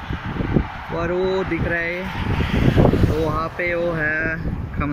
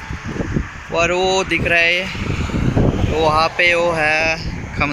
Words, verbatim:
और वो दिख रहा है वहाँ पे वो है